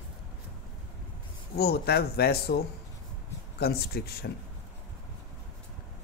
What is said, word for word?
वो होता है वैसो कंस्ट्रिक्शन।